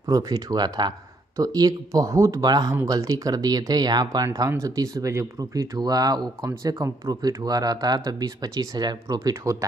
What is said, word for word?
Profit हुआ था। तो एक बहुत बड़ा हम गलती कर दिए थे। यहाँ पर अंठावन सौ तीस रुपये जो प्रॉफिट हुआ वो कम से कम प्रॉफिट हुआ रहता तो बीस पच्चीस हज़ार प्रॉफिट होता।